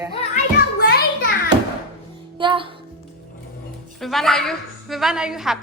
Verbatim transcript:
I don't wear that. Yeah. Vivan, are you? Vivan, are you happy?